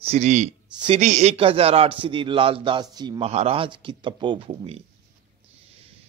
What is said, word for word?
श्री श्री एक हजार आठ श्री लालदास जी महाराज की तपोभूमि।